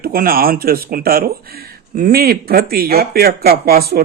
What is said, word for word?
పెట్టుకొని ఆన్ చేసుకుంటారు. మీ ప్రతి యాప్ యొక్క పాస్వర్డ్